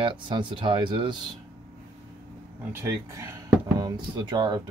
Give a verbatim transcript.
That sensitizes. I'm going to take um, this is a jar of